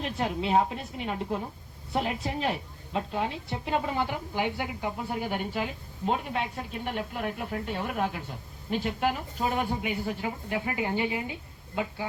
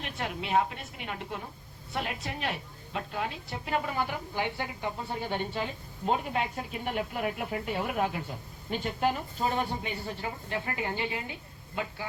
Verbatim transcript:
ఇచ్చారు, మీ హ్యాపీనెస్కి నేను అడ్డుకోను, so let's enjoy. But కానీ చెప్పినప్పుడు మాత్రం లైఫ్ జాకెట్ తప్పనిసరిగా ధరించాలి. బోట్కి బ్యాక్ సైడ్ కింద లెఫ్ట్లో రైట్లో ఫ్రంట్ ఎవరు రాకండి సార్. నేను చెప్తాను, చూడవలసిన ప్లేసెస్ వచ్చినప్పుడు డెఫినెట్గా ఎంజాయ్ చేయండి. బట్